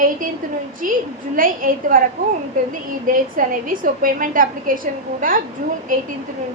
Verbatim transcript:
Eighteenth నుంచి July eighth వరకు ఉంటుంది ఈ డేట్స్ అనేవి. సో పేమెంట్ అప్లికేషన్ కూడా జూన్ ఎయిటీన్త్ నుంచి